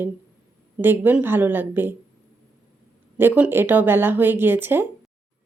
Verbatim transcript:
দেখবেন ভালো লাগবে। দেখুন এটাও বেলা হয়ে গিয়েছে।